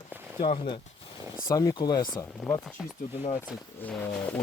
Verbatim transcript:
тягне. Самі колеса двадцять шість одинадцять, ой,